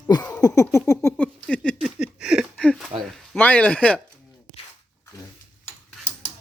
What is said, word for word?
ไม่เลยอ่ะ